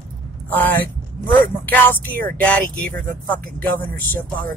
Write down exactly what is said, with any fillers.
Uh, Murkowski or Daddy gave her the fucking governorship already.